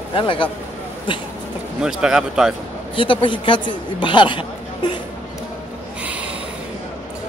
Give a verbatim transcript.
É legal. Mano, esperar pro Teufel. Kita pergi kat si Ibarra.